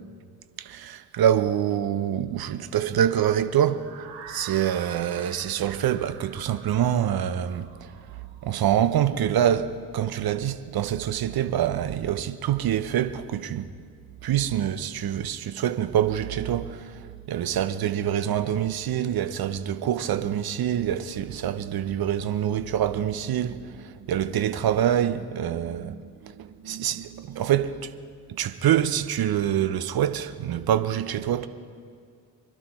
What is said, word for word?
Là où, où je suis tout à fait d'accord avec toi, c'est euh, c'est sur le fait bah, que tout simplement, euh, on s'en rend compte que là, comme tu l'as dit, dans cette société, bah, il y a aussi tout qui est fait pour que tu puisses, ne, si tu veux, si tu souhaites, ne pas bouger de chez toi. Il y a le service de livraison à domicile, il y a le service de course à domicile, il y a le service de livraison de nourriture à domicile, il y a le télétravail. euh, si- si- en fait, tu, tu peux, si tu le, le souhaites, ne pas bouger de chez toi.